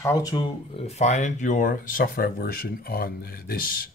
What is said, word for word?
how to find your software version on this